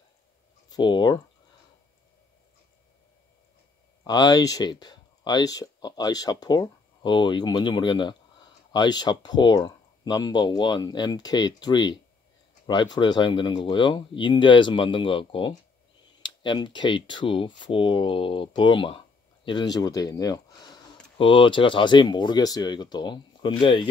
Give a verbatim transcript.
for eye shape. eye, eye sharper. 어, 이건 뭔지 모르겠네. eye sharper number one 엠 케이 쓰리 라이플에 사용되는 거고요. 인디아에서 만든 것 같고 엠 케이 투 for Burma 이런 식으로 되어 있네요. 어, 제가 자세히 모르겠어요, 이것도. 그런데 이게